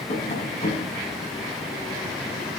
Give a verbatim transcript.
(no speech)